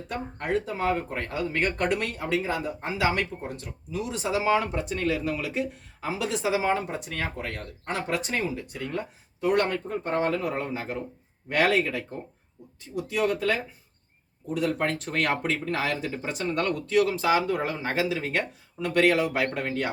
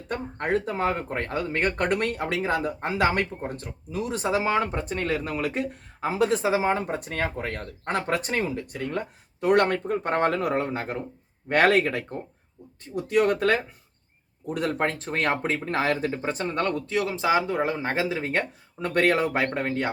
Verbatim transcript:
அழுத்தம் அழுத்தமாக குறை, அதாவது மிக கடுமை அப்படிங்கிற அந்த அந்த அமைப்பு குறைஞ்சிரும். நூறு சதமானம் பிரச்சனையில் இருந்தவங்களுக்கு ஐம்பது சதமானம் பிரச்சனையாக குறையாது. ஆனால் பிரச்சனை உண்டு சரிங்களா. தொழில் அமைப்புகள் பரவாயில்லன்னு ஓரளவு நகரும், வேலை கிடைக்கும், உத்தியோகத்தில் கூடுதல் பணிச்சுமை அப்படி இப்படின்னு ஆயிரத்தி எட்டு பிரச்சனை இருந்தாலும் உத்தியோகம் சார்ந்து ஓரளவு நகர்ந்துருவீங்க. ஒன்றும் பெரிய அளவு பயப்பட வேண்டிய